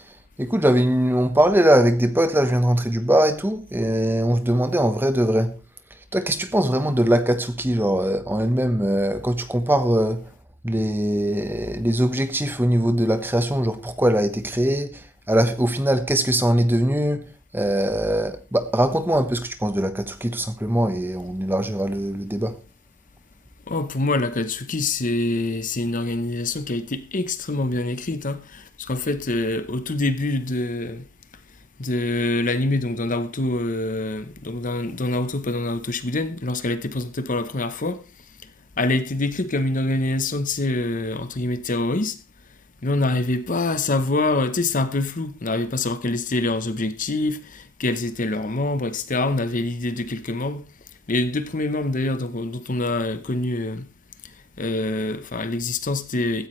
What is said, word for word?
Écoute, j'avais une... on parlait là avec des potes, là, je viens de rentrer du bar et tout, et on se demandait en vrai de vrai. Toi, qu'est-ce que tu penses vraiment de l'Akatsuki, genre, euh, en elle-même, euh, quand tu compares euh, les... les objectifs au niveau de la création, genre pourquoi elle a été créée, à la... au final, qu'est-ce que ça en est devenu? Euh, bah, raconte-moi un peu ce que tu penses de l'Akatsuki, tout simplement, et on élargira le, le débat. Oh, pour moi, l'Akatsuki, c'est c'est une organisation qui a été extrêmement bien écrite, hein. Parce qu'en fait, euh, au tout début de, de l'anime, donc dans Naruto, euh, donc dans, dans Naruto, pas dans Naruto Shippuden, lorsqu'elle a été présentée pour la première fois, elle a été décrite comme une organisation, tu sais, euh, entre guillemets, terroriste, mais on n'arrivait pas à savoir, tu sais, c'est un peu flou, on n'arrivait pas à savoir quels étaient leurs objectifs, quels étaient leurs membres, et cetera. On avait l'idée de quelques membres. Les deux premiers membres, d'ailleurs, donc, dont on a connu euh, euh, enfin, l'existence, c'était